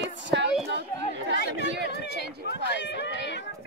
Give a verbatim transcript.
Please shall not use them here to change it twice, okay?